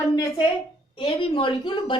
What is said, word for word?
बनने से ये भी मॉलिक्यूल